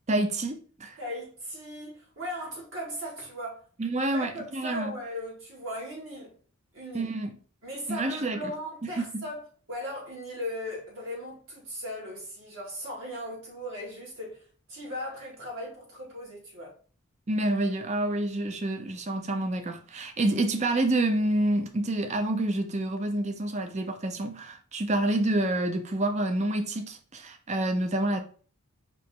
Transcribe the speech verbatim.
Tahiti. Tahiti, ouais, un truc comme ça, tu vois. Ouais, Ouais, ouais, comme ça, carrément. ouais, euh, tu vois, une île, une île. Mm. Mais Moi, je suis sable d'accord. blanc, personne. Ou alors une île euh, vraiment toute seule aussi, genre sans rien autour et juste tu vas après le travail pour te reposer, tu vois. Merveilleux. Ah oui, je, je- je suis entièrement d'accord. Et, et tu parlais de, de- avant que je te repose une question sur la téléportation, tu parlais de, de pouvoir euh, non éthique, euh, notamment la